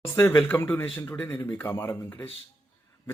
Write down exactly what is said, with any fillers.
నమస్తే, welcome to nation today. నేను మీ కామారం వెంకటేష్.